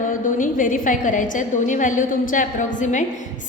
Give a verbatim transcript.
दोन्ही व्हेरीफाय करायचे आहेत. दोन्ही व्हॅल्यू तुमच्या ॲप्रॉक्सिमेट